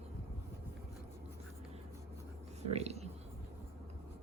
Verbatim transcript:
three,